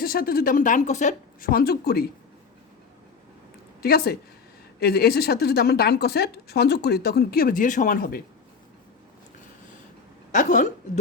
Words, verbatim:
এর সাথে যদি আমরা ডান কসের সংযোগ করি, ঠিক আছে, এই যে এস এর সাথে যদি আমরা ডান কসের সংযোগ করি তখন কী হবে, জি এর সমান হবে। এখন